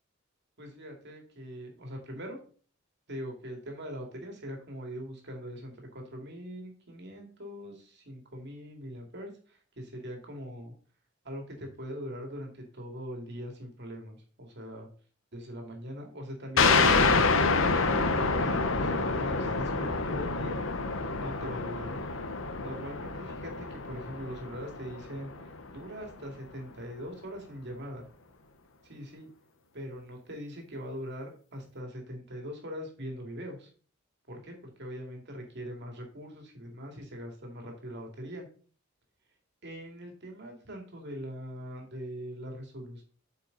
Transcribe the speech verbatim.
Pues fíjate que, o sea, primero te digo que el tema de la batería sería como ir buscando eso entre cuatro mil quinientos, cinco mil miliamperes, que sería como algo que te puede durar durante todo el día sin problemas. O sea, desde la mañana, o sea, también no te va a durar. Normalmente, fíjate que, por ejemplo, los celulares te dicen dura hasta setenta y dos horas sin llamada. Sí, sí, pero no te dice que va a durar hasta setenta y dos horas viendo videos. ¿Por qué? Porque obviamente requiere más recursos y demás y se gasta más rápido la batería. En el tema tanto de la, de la resolución,